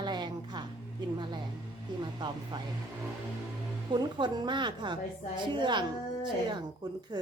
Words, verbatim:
แมลงค่ะกินแมลงที่มาตอมไฟคุ้นคนมากค่ะเชื่องเชื่องคุ้นเคย